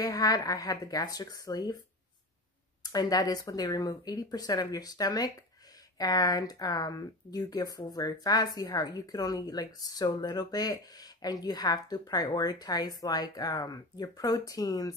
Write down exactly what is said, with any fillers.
I had, I had the gastric sleeve, and that is when they remove eighty percent of your stomach, and um, you get full very fast. You have, you could only eat like so little bit, and you have to prioritize like um, your proteins